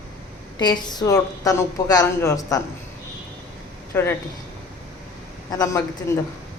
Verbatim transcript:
Taste చూస్తాను, ఉప్పు కారం చూస్తాను. చూడండి ఎలా మగ్గుతుందో.